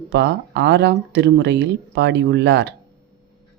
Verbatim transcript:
பா ஆறாம் திருமுறையில் பாடியுள்ளார்.